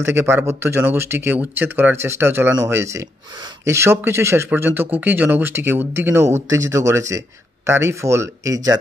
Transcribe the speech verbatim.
থেকে পার্বত্য জনগোষ্ঠীকে উচ্ছেদ করার চেষ্টাও চালানো হয়েছে। এই সব কিছু শেষ পর্যন্ত কুকি জনগোষ্ঠীকে উদ্বিগ্ন ও উত্তেজিত করেছে। তারই ফল এই জাতি।